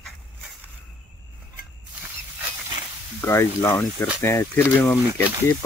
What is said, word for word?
guys Lavani करते हैं, फिर भी मम्मी कहती है